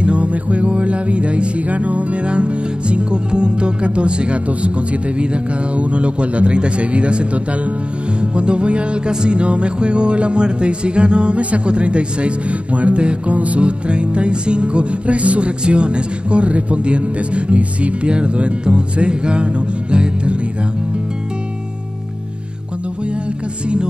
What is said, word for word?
No me juego la vida y si gano me dan cinco punto catorce gatos con siete vidas cada uno, lo cual da treinta y seis vidas en total. Cuando voy al casino me juego la muerte y si gano me saco treinta y seis muertes con sus treinta y cinco resurrecciones correspondientes, y si pierdo entonces gano la eternidad. Cuando voy al casino